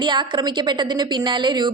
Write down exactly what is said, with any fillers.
ആക്രമിക്കപ്പെട്ടതിനു പിന്നാലെ രൂപ